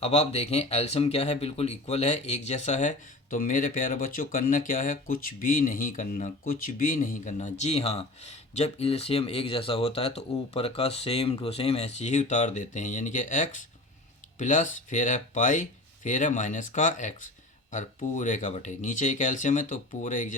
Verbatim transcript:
अब आप देखें एलसीएम क्या है, बिल्कुल इक्वल है, एक जैसा है। तो मेरे प्यारे बच्चों करना क्या है, कुछ भी नहीं करना, कुछ भी नहीं करना। जी हाँ, जब एलसीएम एक जैसा होता है तो ऊपर का सेम टू सेम ऐसे ही उतार देते हैं, यानी कि x प्लस फिर है पाई फिर है माइनस का x और पूरे का बटे। नीचे एक एलसीएम है तो पूरे एक